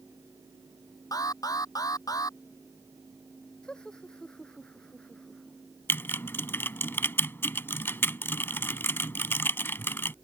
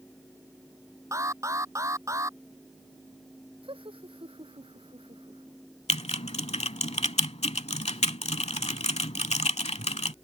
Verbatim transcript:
(no speech)